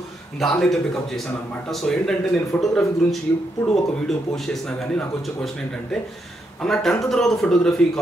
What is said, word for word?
దాన్ని అయితే పికప్ చేశాను అనమాట. సో ఏంటంటే నేను ఫోటోగ్రఫీ గురించి ఎప్పుడు ఒక వీడియో పోస్ట్ చేసినా కానీ నాకు వచ్చే క్వశ్చన్ ఏంటంటే, అన్న టెన్త్ తర్వాత ఫోటోగ్రఫీ